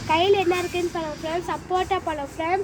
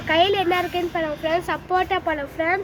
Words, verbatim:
கையில் என்ன இருக்குன்னு பாருங்கள் ஃப்ரெண்ட்ஸ், சப்போட்டா பழம் ஃப்ரெண்ட்ஸ்.